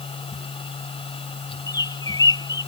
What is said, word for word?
(no speech)